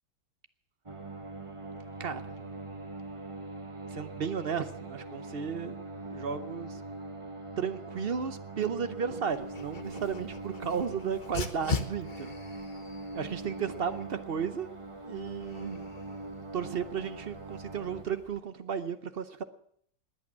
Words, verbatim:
Cara, sendo bem honesto, acho que vão ser jogos tranquilos pelos adversários, não necessariamente por causa da qualidade do Inter. Acho que a gente tem que testar muita coisa e torcer pra gente conseguir ter um jogo tranquilo contra o Bahia pra classificar